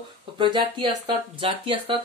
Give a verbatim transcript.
प्रजाती असतात, जाती असतात,